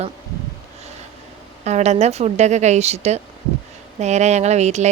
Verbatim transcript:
അവിടെ നിന്ന് ഫുഡൊക്കെ കഴിച്ചിട്ട് നേരെ ഞങ്ങൾ വീട്ടിലേക്ക്